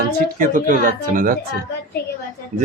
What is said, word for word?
ছিটকে তো কেউ যাচ্ছে না, যাচ্ছে।